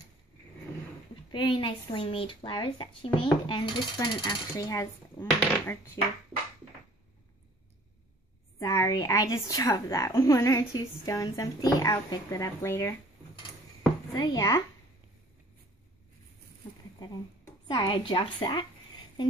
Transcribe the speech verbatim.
very nicely made flowers that she made. And this one actually has one or two. Sorry, I just dropped that. One or two stones empty. I'll pick that up later. So yeah. I'll put that in. Sorry, I dropped that.